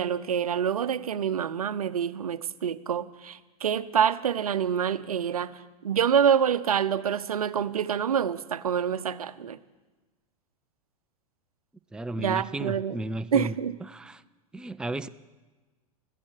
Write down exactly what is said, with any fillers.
lo que era, luego de que mi mamá me dijo, me explicó qué parte del animal era, yo me bebo el caldo, pero se me complica, no me gusta comerme esa carne. Claro, me Ya imagino, luego. me imagino. A veces